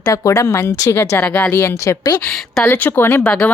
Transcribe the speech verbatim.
కూడా మంచిగా జరగాలి అని చెప్పి తలుచుకొని భగవంతుని